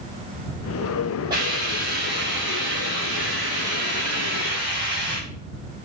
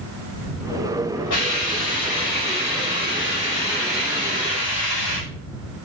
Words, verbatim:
(no speech)